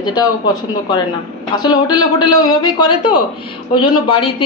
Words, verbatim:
যেটা ও পছন্দ করে না। আসলে হোটেলে হোটেলে ওইভাবেই করে, তো ওই জন্য বাড়িতে